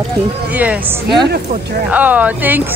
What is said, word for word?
Yes. Beautiful dress. Oh, thanks.